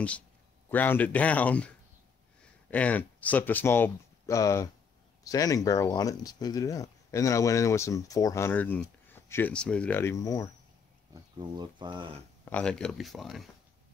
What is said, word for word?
ground it down, and slipped a small uh, sanding barrel on it and smoothed it out. And then I went in with some four hundred and shit and smoothed it out even more. That's gonna look fine. I think it'll be fine.